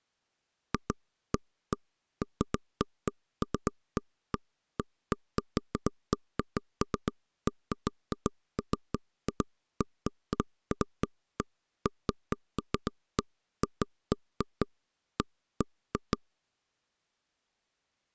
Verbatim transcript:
(no speech)